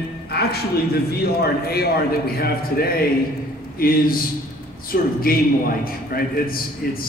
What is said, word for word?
Actually, the V R and A R that we have today is sort of game-like, right? It's, it's